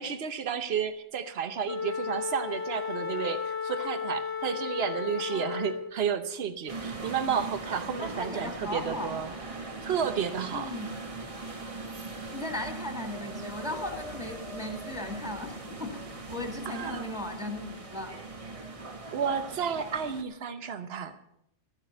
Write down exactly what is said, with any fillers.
是就是当时在船上一直非常向着 Jack 的那位富太太，在这里演的律师也很很有气质。你慢慢往后看，后面的反转特别的多，特别的好。你在哪里看他那个剧？我到后面都没没资源看了。我之前看的那个网站就没了。我在爱一帆上看。